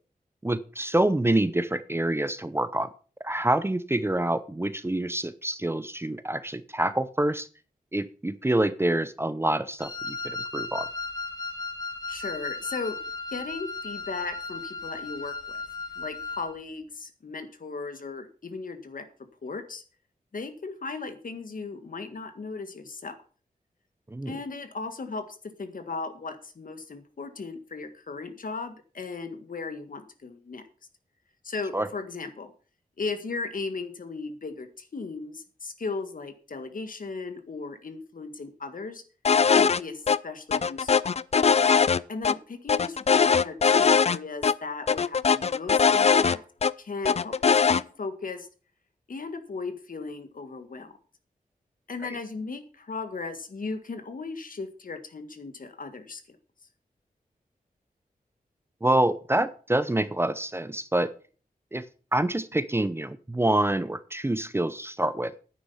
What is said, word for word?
With so many different areas to work on, how do you figure out which leadership skills to actually tackle first if you feel like there's a lot of stuff that you could improve on? Sure. So, getting feedback from people that you work with, like colleagues, mentors, or even your direct reports, they can highlight things you might not notice yourself. Mm, And it also helps to think about what's most important for your current job and where you want to go next. So, sure. for example, if you're aiming to lead bigger teams, skills like delegation or influencing others might be especially useful. And then picking just one or two areas that would have the most impact can help you stay focused and avoid feeling overwhelmed. And then Right. as you make progress, you can always shift your attention to other skills. Well, that does make a lot of sense. But if I'm just picking, you know, one or two skills to start with,